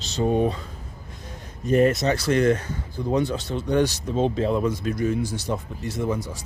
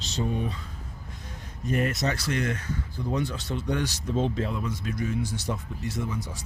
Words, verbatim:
So yeah, it's actually the, so the ones that are still, there is, there will be other ones, be ruins and stuff, but these are the ones that are